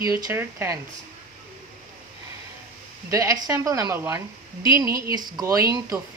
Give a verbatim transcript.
future tense. The example number one, Dini is going to